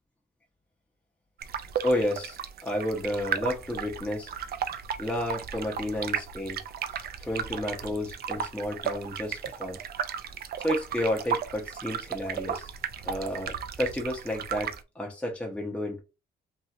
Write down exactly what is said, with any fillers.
Oh, yes, I would uh, love to witness La Tomatina in Spain, throwing tomatoes in small town just for fun. So it's chaotic but seems hilarious. Uh, festivals like that are such a window in,